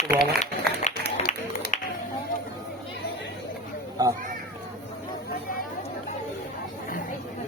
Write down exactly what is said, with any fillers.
Voilà. Ah.